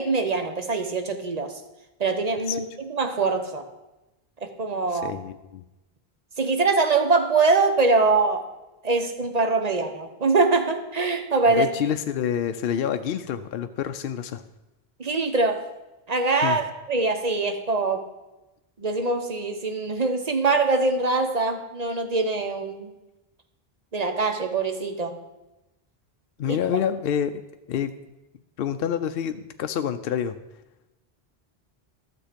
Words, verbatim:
Es mediano, pesa dieciocho kilos, pero tiene dieciocho. Muchísima fuerza. Es como... Sí. Si quisiera hacerle upa puedo, pero es un perro mediano. No Acá en parece. Chile se le, se le llama quiltro a los perros sin raza. Filtro. Mm. Acá, sí, así, es como... Decimos sí, sin, sin marca, sin raza. No, no tiene un... De la calle, pobrecito. Y Mira, mira, eh, eh, preguntándote así, caso contrario.